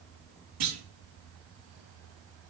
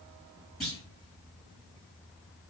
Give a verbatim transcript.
(no speech)